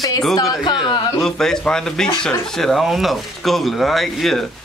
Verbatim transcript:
face dot com. Yeah. Blueface find the beach shirt. Shit, I don't know. Google it, alright? Yeah.